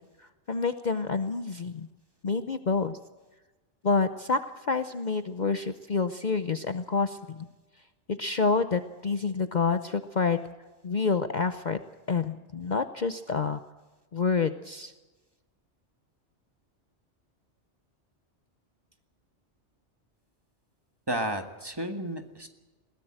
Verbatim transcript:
or make them uneasy? Maybe both. But sacrifice made worship feel serious and costly. It showed that pleasing the gods required real effort and not just uh, words. That seren-